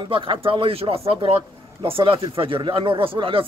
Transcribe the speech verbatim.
قلبك حتى الله يشرح صدرك لصلاة الفجر، لأنه الرسول عليه